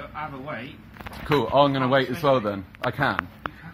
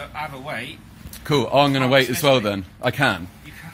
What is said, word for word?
Either way. Cool. Oh, I'm going to wait as well then. I can.